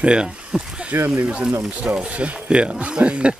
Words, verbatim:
Yeah. Germany was a non-starter. Yeah. Spain